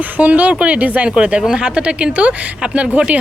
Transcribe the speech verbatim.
সুন্দর করে ডিজাইন করে দেয় এবং হাতাটা কিন্তু আপনার ঘটি